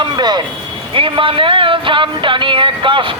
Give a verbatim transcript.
ইমানে ঝাম টানিয়ে কাজ